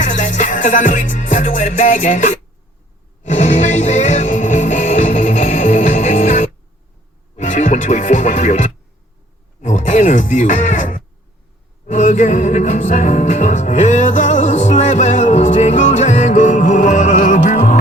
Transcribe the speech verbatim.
Cause I know these have to wear the bag at. two one two eight four one three oh two. No interview. Again, hear those sleigh bells jingle jangle. What a beautiful